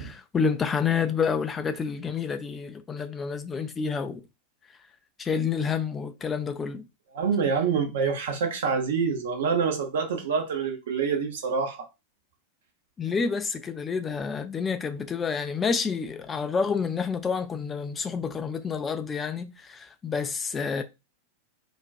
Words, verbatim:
والامتحانات بقى والحاجات الجميلة دي اللي كنا بنبقى مزنوقين فيها وشايلين الهم والكلام ده كله. يا عم يا عم ما يوحشكش عزيز، والله انا ما صدقت طلعت من الكليه دي بصراحه. ليه بس كده؟ ليه؟ ده الدنيا كانت بتبقى يعني ماشي، على الرغم من ان احنا طبعا كنا ممسوح بكرامتنا الارض يعني. بس